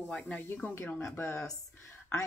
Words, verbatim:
like, no, you're gonna get on that bus. I